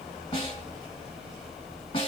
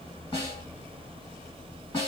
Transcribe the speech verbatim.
(no speech)